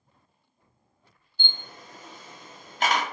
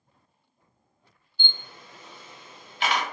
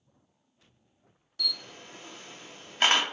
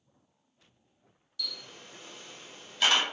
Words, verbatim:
(no speech)